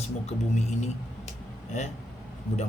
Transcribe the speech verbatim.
semua ke bumi ini. Eh, mudah